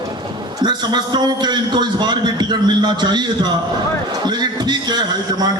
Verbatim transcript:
मैं समझता हूं कि इनको इस बार भी टिकट मिलना चाहिए था, लेकिन ठीक है, हाईकमान